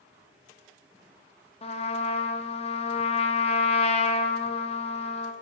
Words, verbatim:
(no speech)